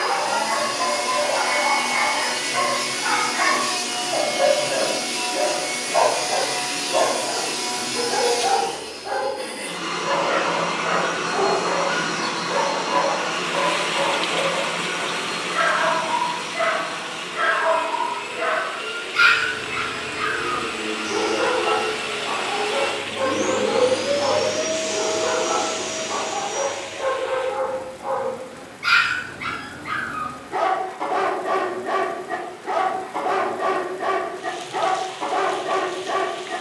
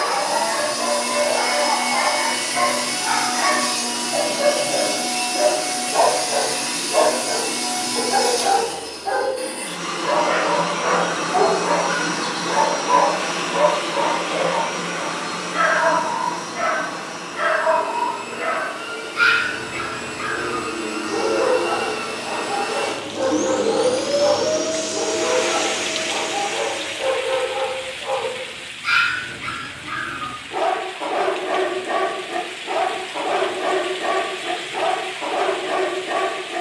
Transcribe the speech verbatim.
(no speech)